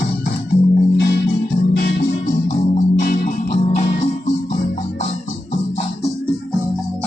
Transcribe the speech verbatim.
(no speech)